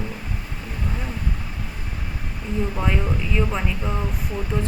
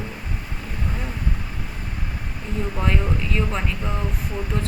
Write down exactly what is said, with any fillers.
यो भयो। यो भनेको फोटो